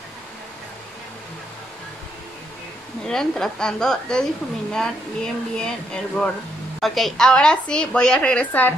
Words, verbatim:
Miren, tratando de difuminar bien bien el borde. Ok, ahora sí voy a regresar